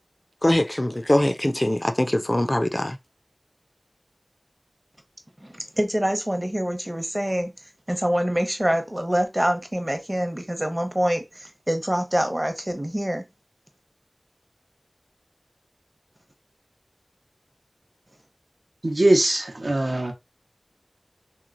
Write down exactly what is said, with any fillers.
Go ahead, Kimberly. Go ahead. Continue. I think your phone probably died. It did. I just wanted to hear what you were saying. And so I wanted to make sure I left out and came back in, because at one point it dropped out where I couldn't hear. Yes. Uh,